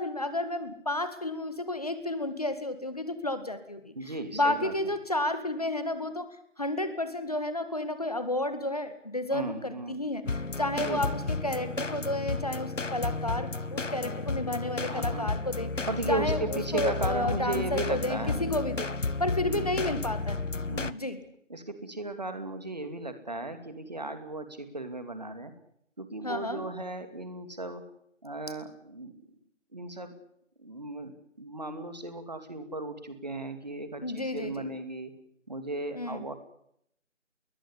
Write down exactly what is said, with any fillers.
Film अगर मैं पाँच फ़िल्मों में से कोई एक फ़िल्म उनकी ऐसी होती होगी जो फ्लॉप जाती होगी। जी, सही बाकी की बात जो है। चार फ़िल्में हैं ना वो तो हंड्रेड परसेंट जो है ना कोई न कोई अवार्ड जो है डिज़र्व हुँ, करती हुँ। ही हैं। चाहे वो आप उसके कैरेक्टर को दें, चाहे उसके कलाकार उस कैरेक्टर को निभाने वाले कलाकार को दें, और देखिए चाहे उसके पीछे उसको का कारण अ, मुझे ये भी डांसर को लगता दें, है किसी को भी दें, पर फिर भी नहीं मिल पाता है। जी। इसके पीछे का कारण मुझे ये भी लगता है कि देखिए आज वो अच्छी फ़िल्में बना रहे हैं, क्योंकि हाँ, वो जो हाँ। है इन सब अ, इन सब म मामलों से वो काफ़ी ऊपर उठ चुके हैं कि एक अच्छी जी, जी, फ़िल्म जी। बनेगी, मुझे हुँ। अवा